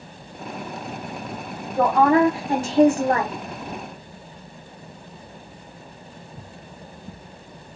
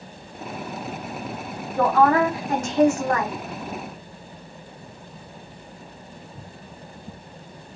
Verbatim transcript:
your honor and his life.